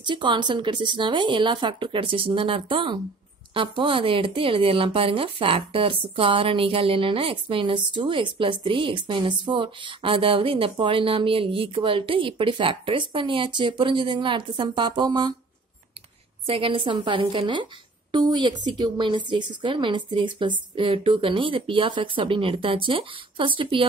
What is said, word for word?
Constant கிடைச்சிச்சுனாவே எல்லா factor கிடைச்சிச்சுன்னு அர்த்தம். அப்போ அதை எடுத்து எழுதிடலாம். பாருங்க, ஃபேக்டர்ஸ் காரணிகள் என்னென்னா X minus two X plus three X minus four. அதாவது இந்த பாலினாமியல் ஈக்குவல் டு இப்படி ஃபேக்டரைஸ் பண்ணியாச்சு. புரிஞ்சுதுங்களா? அடுத்த சம் பார்ப்போமா? செகண்ட் சம் பாருங்கன்னு, two X cube minus three X square minus three X plus two கண்ணு இது பி ஆஃப் எக்ஸ் அப்படின்னு எடுத்தாச்சு. First B